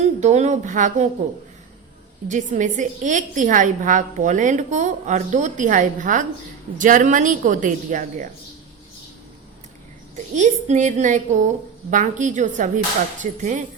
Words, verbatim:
इन दोनों भागों को, जिसमें से एक तिहाई भाग पोलैंड को और दो तिहाई भाग जर्मनी को दे दिया गया। तो इस निर्णय को बाकी जो सभी पक्ष थे